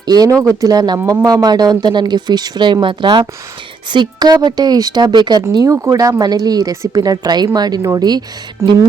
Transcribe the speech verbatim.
ಏನೋ ಗೊತ್ತಿಲ್ಲ, ನಮ್ಮಮ್ಮ ಮಾಡೋ ಅಂಥ ನನಗೆ ಫಿಶ್ ಫ್ರೈ ಮಾತ್ರ ಸಿಕ್ಕಾಪಟ್ಟೆ ಇಷ್ಟ. ಬೇಕಾದ್ರೆ ನೀವು ಕೂಡ ಮನೇಲಿ ಈ ರೆಸಿಪಿನ ಟ್ರೈ ಮಾಡಿ ನೋಡಿ. ನಿಮ್ಮ